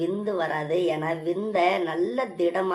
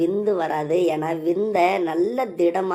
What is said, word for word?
விந்து வராது. ஏன்னா விந்தை நல்ல திடமாக